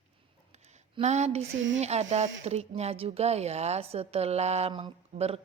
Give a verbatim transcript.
Nah, di sini ada triknya juga ya, setelah ber